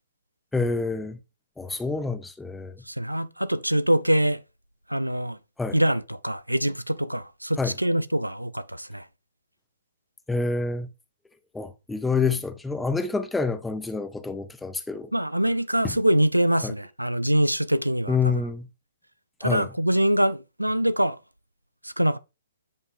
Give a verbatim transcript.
へえ。あ、そうなんですね。そうですね。ああと中東系、あの、イはい。ランとかエジプトとか、そっはい。ち系の人が多かったですね。へえ。あ、意外でした。自分アメリカみたいな感じなのかと思ってたんですけど。まあ、アメリカすごい似てまはい。すね。あの人種的にうーは多分。ん。ただ、はい。黒人がなんでか少な